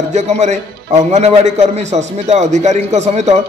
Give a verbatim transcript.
କାର୍ଯ୍ୟक्रम अंगनवाड़ी कर्मी सस्मिता अधिकारी समेत